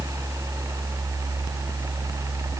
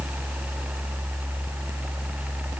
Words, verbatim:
(no speech)